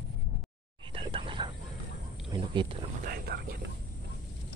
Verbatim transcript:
Itantang na. May nakita naman tayong target.